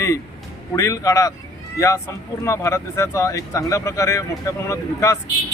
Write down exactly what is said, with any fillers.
पुढील काळात या संपूर्ण भारत देशाचा एक चांगल्या प्रकारे मोठ्या प्रमाणात विकास